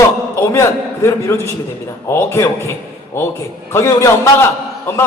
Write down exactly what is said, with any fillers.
오면 그대로 밀어주시면 됩니다. 오케이 오케이 오케이. 거기 우리 엄마가 엄마